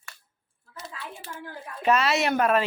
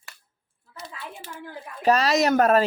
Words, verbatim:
കാര്യം പറഞ്ഞു